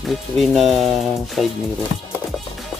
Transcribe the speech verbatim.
May free na side mirror.